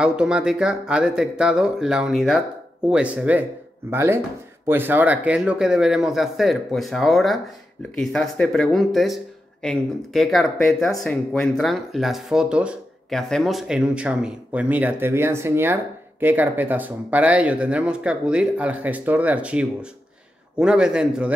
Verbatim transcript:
automática ha detectado la unidad U S B, ¿vale? Pues ahora, ¿qué es lo que deberemos de hacer? Pues ahora quizás te preguntes en qué carpeta se encuentran las fotos que hacemos en un Xiaomi. Pues mira, te voy a enseñar qué carpetas son. Para ello tendremos que acudir al gestor de archivos. Una vez dentro de